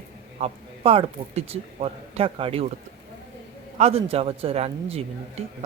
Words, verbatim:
അപ്പാട് പൊട്ടിച്ച് ഒറ്റ കടി കൊടുത്ത് അതും ചവച്ച് ഒരു അഞ്ച് മിനിറ്റ്